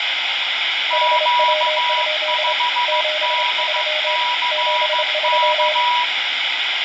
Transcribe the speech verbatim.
(no speech)